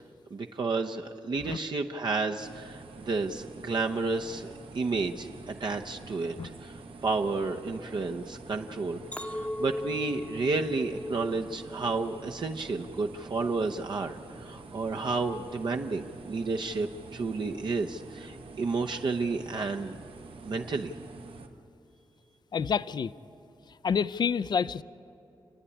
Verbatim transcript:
because leadership has this glamorous image attached to it: power, influence, control. But we rarely acknowledge how essential good followers are, or how demanding leadership truly is, emotionally and mentally. Exactly. And it feels like